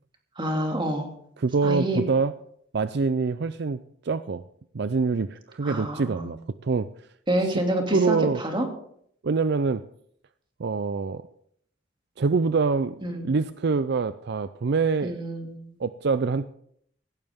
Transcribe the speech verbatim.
아, 어. 사이. 그거보다 마진이 훨씬 적어. 마진율이 크게 높지가 않아. 아, 보통 왜 걔네가 비싸게 십 퍼센트. 팔아? 왜냐면은 어 재고부담 음, 리스크가 다 음, 도매업자들한테